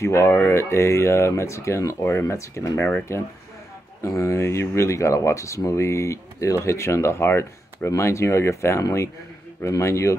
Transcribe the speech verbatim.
you are a uh, Mexican or a Mexican American, uh, you really gotta watch this movie. It'll hit you in the heart, remind you of your family, remind you of